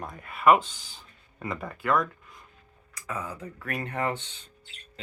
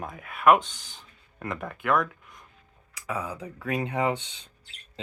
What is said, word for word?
my house in the backyard. Uh, the greenhouse